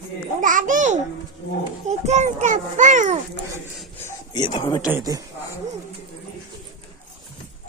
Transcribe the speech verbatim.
दादी ये तो बेटा ये